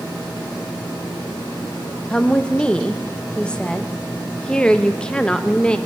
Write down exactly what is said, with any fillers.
"Come with me," he said. "Here you cannot remain."